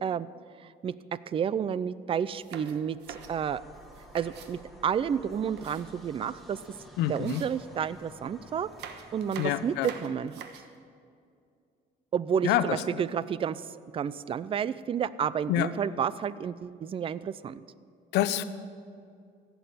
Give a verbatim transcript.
ähm, mit Erklärungen, mit Beispielen, mit, äh, also mit allem drum und dran so gemacht, dass das, der Mhm. Unterricht da interessant war und man was Ja, ja. mitbekommen hat. Obwohl ich Ja, zum das Beispiel Geografie ganz, ganz langweilig finde, aber in dem ja. Fall war es halt in diesem Jahr interessant. Das